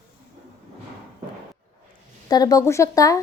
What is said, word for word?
तर बघू शकता